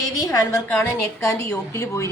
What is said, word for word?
Heavy hand വർക്കാണ് neck and യോക്കിൽ പോയിരിക്കുന്നത്.